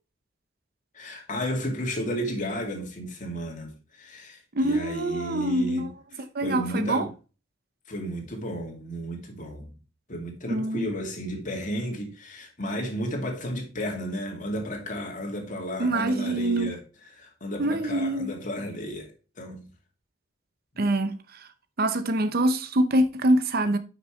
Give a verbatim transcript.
Ah, eu fui pro show da Lady Gaga no fim de semana. E Hum, aí nossa, que foi legal. Foi bom? muita, foi muito bom, muito bom. Foi muito tranquilo, Hum, assim, de perrengue, mas muita batidão de perna, né? Anda pra cá, anda pra lá, anda na imagino, areia, anda pra cá, imagino. anda pra areia. Então, É, nossa, eu também tô super cansada.